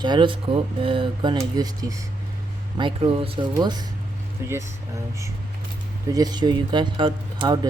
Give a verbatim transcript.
gyroscope, we're gonna use this micro servos to just uh, sh to just show you guys how how the